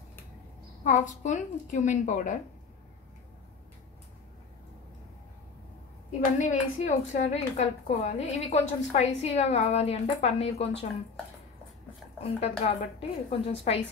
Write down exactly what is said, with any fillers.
Half spoon cumin powder. ఇవన్నీ వేసి ఒకసారి కలుపుకోవాలి. ఇవి కొంచెం స్పైసీగా కావాలి అంటే పన్నీర్ కొంచెం ఉంటుంది కాబట్టి కొంచెం స్పైసీ